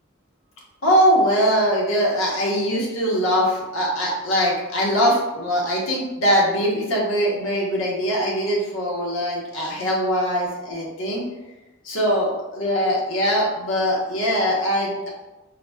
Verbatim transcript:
Oh well, the, I, I used to love. Uh, I, like I love. Well, I think that beef is a very very good idea. I did it for like uh, health wise and thing. So uh, yeah, but yeah, I